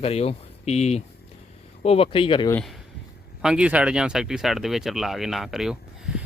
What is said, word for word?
ਕਰਿਓ ਵੀ ਉਹ ਵੱਖਰੀ ਕਰਿਓ, ਫੰਗੀ ਸਾਈਡ ਜਾਂ ਇਨਸੈਕਟੀਸਾਈਡ ਦੇ ਵਿੱਚ ਰਲਾ ਕੇ ਨਾ ਕਰਿਓ।